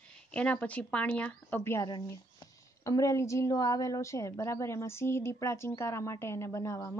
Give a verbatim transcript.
એના પછી પાણિયા અભયારણ્ય, અમરેલી જિલ્લો આવેલો છે બરાબર, એમાં સિંહ દીપડા ચિંકારા માટે એને બનાવવામાં